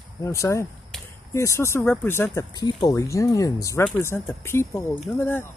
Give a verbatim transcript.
know what I'm saying? You're supposed to represent the people, the unions, represent the people. Remember that?